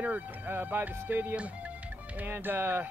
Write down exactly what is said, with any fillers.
entered uh, by the stadium, and uh,